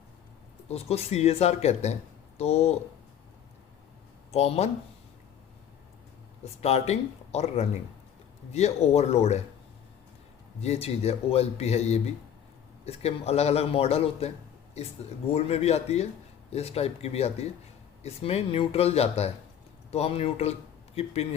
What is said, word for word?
तो उसको C S R कहते हैं। तो कॉमन, स्टार्टिंग और रनिंग, ये ओवरलोड है, ये चीज़ है। ओ एल पी है ये भी, इसके अलग अलग मॉडल होते हैं। इस गोल में भी आती है, इस टाइप की भी आती है। इसमें न्यूट्रल जाता है, तो हम न्यूट्रल की पिन